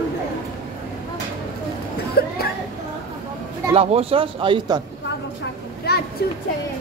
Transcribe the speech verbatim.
Las bolsas, ahí están. Vamos a comprar chuches.